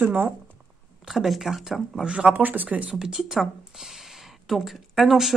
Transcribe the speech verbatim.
Très belle carte. Hein. Bon, je rapproche parce qu'elles sont petites. Donc, un enchevêtrement.